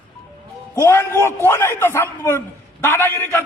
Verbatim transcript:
कोण कोण आहे तसा दादागिरी करता?